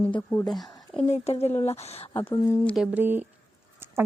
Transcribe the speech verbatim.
ഇതിൻ്റെ കൂടെ എന്ന ഇത്തരത്തിലുള്ള അപ്പം ഗബ്രി